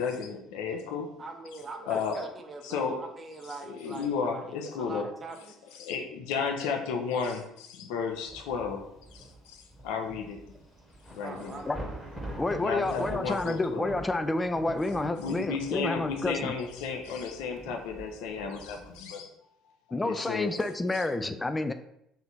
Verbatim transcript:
Exactly. Hey, it's cool. I mean, I'm not Uh, studying it, so I mean, like, like you are. It's it's a cool lot of though. chapters. Hey, John chapter one, verse twelve. I'll read it right here. What, what are John y'all? What are y'all trying to do? What are y'all trying to do? We ain't gonna. We ain't gonna have. We, we, we, ain't, we ain't gonna have no discussion. On the same on the same topic that Saint had was happening, but no same sex marriage. I mean.